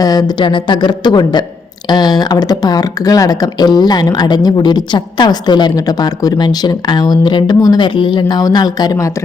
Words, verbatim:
എന്നിട്ടാണ് തകർത്തുകൊണ്ട് അവിടുത്തെ പാർക്കുകളടക്കം എല്ലാനും അടഞ്ഞുകൂടി ഒരു ചത്ത അവസ്ഥയിലായിരുന്നു കേട്ടോ പാർക്ക്. ഒരു മനുഷ്യൻ ഒന്ന് രണ്ട് മൂന്ന് വിരലിൽ എണ്ണാവുന്ന ആൾക്കാർ മാത്രം